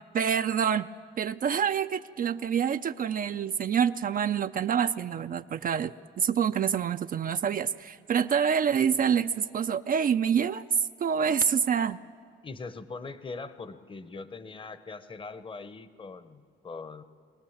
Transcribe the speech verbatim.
Perdón, pero todavía que lo que había hecho con el señor chamán, lo que andaba haciendo, ¿verdad? Porque eh, supongo que en ese momento tú no lo sabías, pero todavía le dice al ex esposo, hey, ¿me llevas? ¿Cómo ves? O sea, Y se supone que era porque yo tenía que hacer algo ahí con, con,